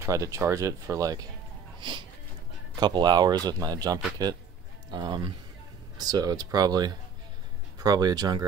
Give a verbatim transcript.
tried to charge it for like a couple hours with my jumper kit. Um, so it's probably probably a junk